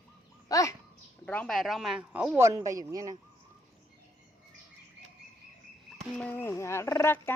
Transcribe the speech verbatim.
เอ้ยร้องไปร้องมาเขาวนไปอยู่นี่นะเมื่อรักกัน